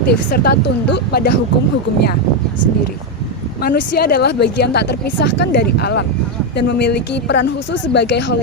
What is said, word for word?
serta tunduk pada hukum-hukumnya sendiri. Manusia adalah bagian tak terpisahkan dari alam dan memiliki peran khusus sebagai holy